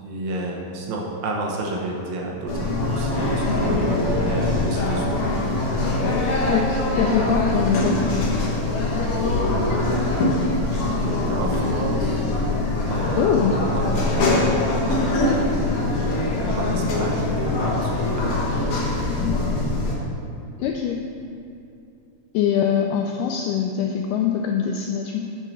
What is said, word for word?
Et heu, sinon, avant ça, j'avais été à d'autres endroits aussi, Ouais, tu as fait quoi comme activité? En France, Oh! en Espagne, OK. Et heu, en France, heu, tu as fait quoi un peu comme destination?